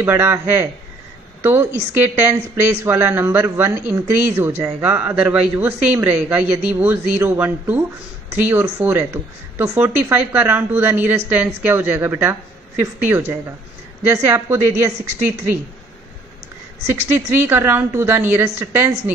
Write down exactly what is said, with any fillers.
बड़ा है तो इसके टेंस प्लेस वाला नंबर वन इंक्रीज हो जाएगा, अदरवाइज वो सेम रहेगा यदि वो जीरो वन टू थ्री और फोर है तो तो फोर्टी फाइव का round to the nearest tense क्या हो जाएगा बेटा, फिफ्टी हो जाएगा। जैसे आपको दे दिया सिक्सटी थ्री, सिक्सटी थ्री का round to the nearest tense